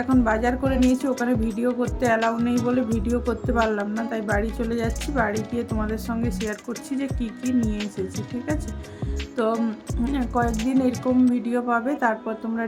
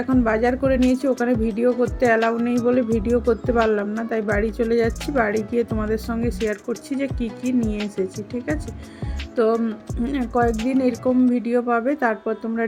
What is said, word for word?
এখন বাজার করে নিয়েছি, ওখানে ভিডিও করতে অ্যালাউ নেই বলে ভিডিও করতে পারলাম না, তাই বাড়ি চলে যাচ্ছি। বাড়ি গিয়ে তোমাদের সঙ্গে শেয়ার করছি যে কি কি নিয়ে এসেছি, ঠিক আছে। তো কয়েকদিন এরকম ভিডিও পাবে, তারপর তোমরা